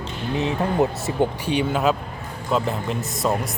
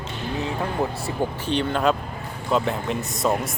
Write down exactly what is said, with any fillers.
มีทั้งหมดสิบหกทีมนะครับก็แบ่งเป็นสอง